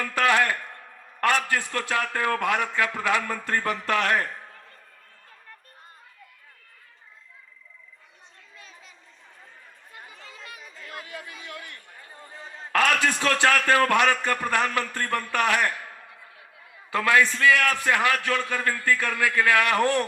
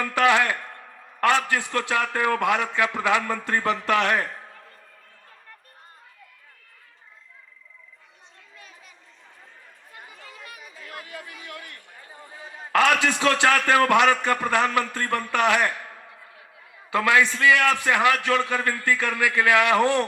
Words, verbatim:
बनता है, आप जिसको चाहते हो भारत का प्रधानमंत्री बनता है। आप जिसको चाहते हो भारत का प्रधानमंत्री बनता है। तो मैं इसलिए आपसे हाथ जोड़कर विनती करने के लिए आया हूं